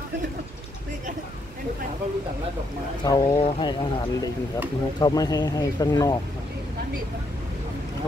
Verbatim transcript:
เขาให้อาหารลิงครับเขาไม่ให้ให้ข้างนอก